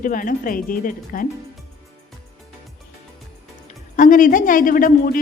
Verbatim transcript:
ഇത് വേണം ഫ്രൈ ചെയ്തെടുക്കാൻ. അങ്ങനെ ഇതാ ഞാൻ ഇതിവിടെ മൂടി